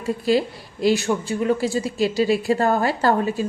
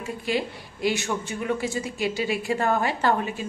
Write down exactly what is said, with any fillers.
থেকে এই সবজিগুলোকে যদি কেটে রেখে দেওয়া হয় তাহলে কিন্তু